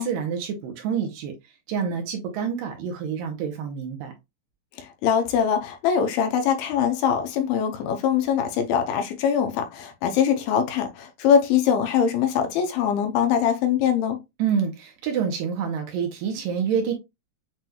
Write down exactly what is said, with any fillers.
自然的去补充一句，这样呢既不尴尬，又可以让对方明白。了解了。那有时啊，大家开玩笑，新朋友可能分不清哪些表达是真用法，哪些是调侃。除了提醒，还有什么小技巧能帮大家分辨呢？嗯，这种情况呢，可以提前约定。